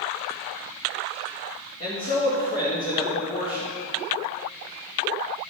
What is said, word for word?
And so a friend in a proportion.